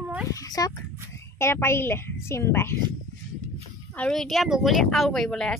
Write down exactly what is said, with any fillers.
মই চাওক এটা পাৰিলে চিম্বাই আৰু এতিয়া বগলী আৰু পাৰিবলৈ আছে